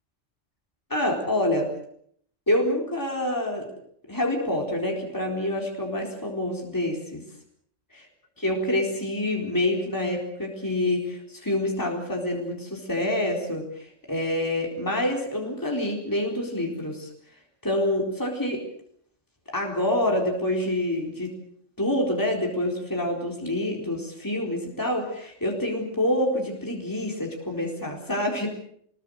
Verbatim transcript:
Ah, olha, eu nunca. Harry Potter, né? Que pra mim eu acho que é o mais famoso desses. Que eu cresci meio que na época que os filmes estavam fazendo muito sucesso, é, mas eu nunca li nenhum dos livros. Então, só que agora, depois de, de tudo, né? Depois do final dos, li, dos filmes e tal, eu tenho um pouco de preguiça de começar, sabe?